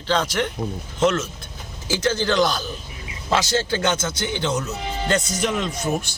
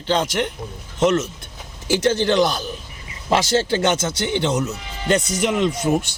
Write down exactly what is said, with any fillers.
এটা আছে হলুদ, এটা যেটা লাল, পাশে একটা গাছ আছে এটা হলুদ, এটা সিজনাল ফ্রুটস।